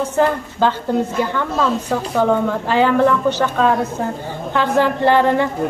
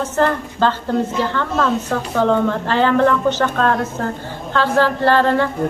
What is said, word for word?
Baxtimizga hammamiz sog' salomat ayam bilan qo'sha qarisin, farzandlarini